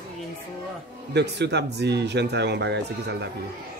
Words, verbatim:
Info. Donc, si tu as dit jeune taille en bagage, c'est qui ça le tapé?